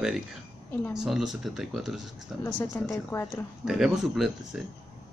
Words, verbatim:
médica. ¿Y la son los setenta y cuatro esos que están. Los setenta y cuatro. Tenemos suplentes, ¿eh?